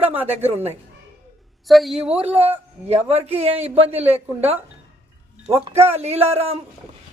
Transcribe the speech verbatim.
మా దగ్గర ఉన్నాయి. సో ఈ ఊర్లో ఎవరికి ఏం ఇబ్బంది లేకుండా ఒక్క లీలారాం